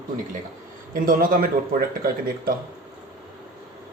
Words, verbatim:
To निकलेगा। इन दोनों का मैं डॉट प्रोडक्ट करके देखता हूँ।